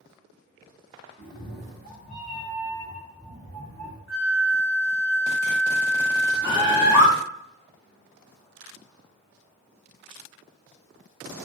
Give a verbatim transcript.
(no speech)